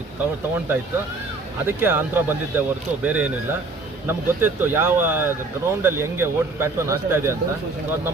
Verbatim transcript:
ತಗೊಳ್ತಾ ಇತ್ತು. ಅದಕ್ಕೆ ಅಂತರ ಬಂದಿದ್ದೆ ಹೊರತು ಬೇರೆ ಏನಿಲ್ಲ. ನಮ್ಗೆ ಗೊತ್ತಿತ್ತು ಯಾವ ಗ್ರೌಂಡಲ್ಲಿ ಹೆಂಗೆ ವೋಟ್ ಪ್ಯಾಟ್ರನ್ ಆಗ್ತಾ ಇದೆ ಅಂತ.